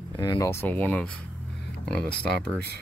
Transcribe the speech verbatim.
and also one of one of the stoppers.